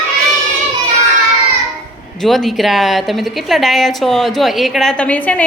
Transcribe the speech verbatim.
જો દીકરા તમે તો કેટલા ડાયા છો. જો એકડા તમે છે ને